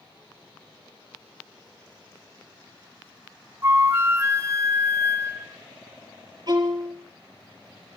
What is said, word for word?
(no speech)